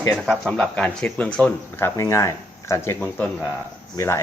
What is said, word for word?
โอเคนะครับสำหรับการเช็คเบื้องต้นนะครับง่ายๆการเช็คเบื้องต้นเวลา